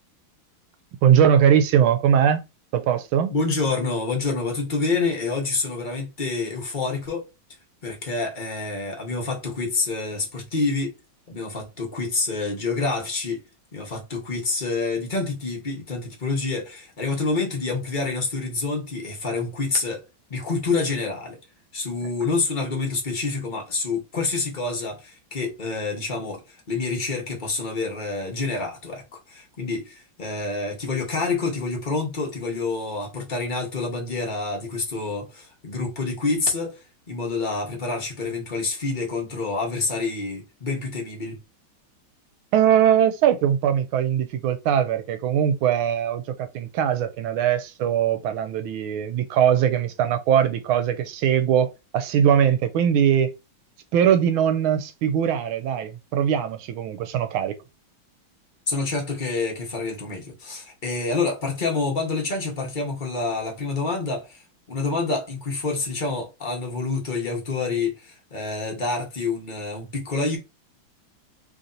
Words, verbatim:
Buongiorno carissimo, com'è? Tutto a posto? Buongiorno, buongiorno, va tutto bene e oggi sono veramente euforico perché eh, abbiamo fatto quiz eh, sportivi, abbiamo fatto quiz eh, geografici, abbiamo fatto quiz eh, di tanti tipi, di tante tipologie. È arrivato il momento di ampliare i nostri orizzonti e fare un quiz di cultura generale, su, non su un argomento specifico, ma su qualsiasi cosa che, eh, diciamo, le mie ricerche possono aver eh, generato, ecco. Quindi eh, ti voglio carico, ti voglio pronto, ti voglio a portare in alto la bandiera di questo gruppo di quiz in modo da prepararci per eventuali sfide contro avversari ben più temibili. Eh, sai che un po' mi cogli in difficoltà perché comunque ho giocato in casa fino adesso parlando di, di cose che mi stanno a cuore, di cose che seguo assiduamente, quindi spero di non sfigurare, dai, proviamoci comunque, sono carico. Sono certo che, che farai del tuo meglio. E allora partiamo, bando alle ciance, partiamo con la, la prima domanda. Una domanda in cui forse, diciamo, hanno voluto gli autori eh, darti un, un piccolo aiuto.